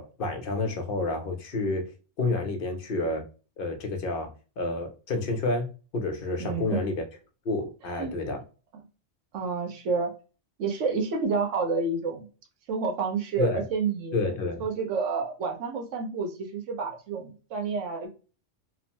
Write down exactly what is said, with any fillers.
晚上的时候，然后去公园里边去，呃，这个叫呃转圈圈，或者是上公园里边去徒步。哎，对的，啊，是，也是也是比较好的一种生活方式，而对且你对对。说这个晚饭后散步，其实是把这种锻炼啊。